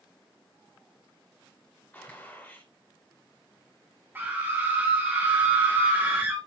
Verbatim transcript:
(no speech)